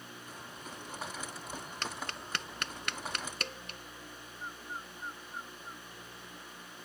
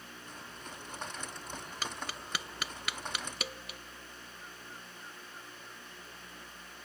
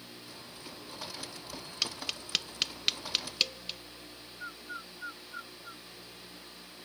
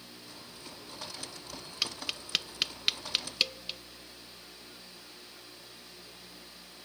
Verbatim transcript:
(no speech)